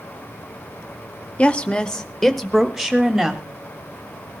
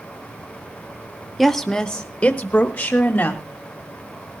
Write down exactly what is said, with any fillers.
Yes, miss, it's broke sure enough.